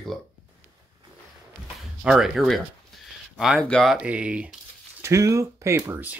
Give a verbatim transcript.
Look. All right, here we are. I've got a two papers